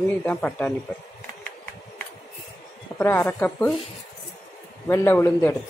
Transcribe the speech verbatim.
இதுதான் பட்டாணி பருப்பு. அப்புறம் அரை கப்பு வெள்ளை உளுந்து எடுத்து